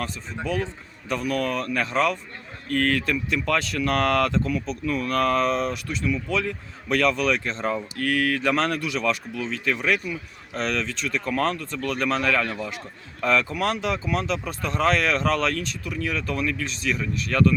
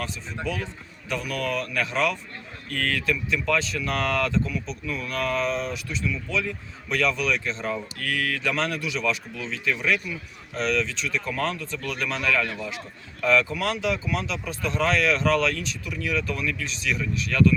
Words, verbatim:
Футболом, давно не грав, і тим, тим паче на такому, ну, на штучному полі, бо я велике грав. І для мене дуже важко було війти в ритм, відчути команду, це було для мене реально важко. Команда, команда просто грає, грала інші турніри, то вони більш зіграніші. Я до